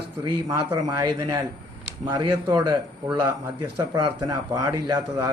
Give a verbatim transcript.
സ്ത്രീ മാത്രമായതിനാൽ മറിയത്തോട് ഉള്ള മധ്യസ്ഥ പ്രാർത്ഥന പാടില്ലാത്തതാകും.